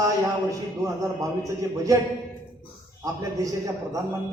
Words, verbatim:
या वर्षी दोन हजार बावीसचं जे बजेट आपल्या देशाच्या प्रधानमंत्री